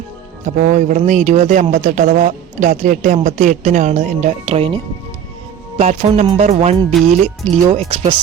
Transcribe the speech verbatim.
അപ്പോൾ ഇവിടുന്ന് ഇരുപത് അമ്പത്തെട്ട് അഥവാ രാത്രി എട്ട് അമ്പത്തി എട്ടിനാണ് എൻ്റെ ട്രെയിന്. പ്ലാറ്റ്ഫോം നമ്പർ വൺ ബിയിൽ ലിയോ എക്സ്പ്രസ്